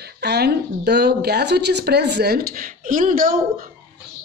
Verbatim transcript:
and the gas which is present in the